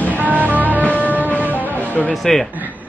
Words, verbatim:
Ska vi se.